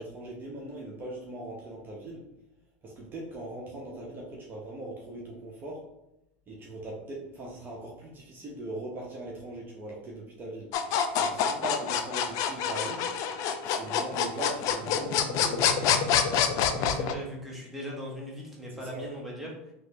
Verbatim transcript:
étranger dès maintenant, il ne veut pas justement rentrer dans ta ville. Parce que peut-être qu'en rentrant dans ta ville, après, tu vas vraiment retrouver ton confort. Et tu vas peut-être. Enfin, ça sera encore plus difficile de repartir à l'étranger, tu vois, alors que tu es depuis ta ville. C'est vrai, vu que je suis déjà dans une ville qui n'est pas la mienne, on va dire.